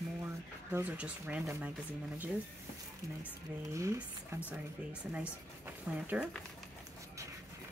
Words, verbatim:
more. Those are just random magazine images. Nice vase. I'm sorry, vase. A nice planter.